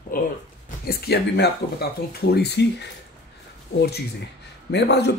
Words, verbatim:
और इसकी अभी मैं आपको बताता हूँ थोड़ी सी और चीज़ें। मेरे पास जो